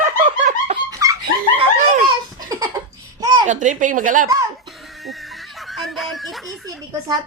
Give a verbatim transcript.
Ka-tripping, magalap. And then it's easy because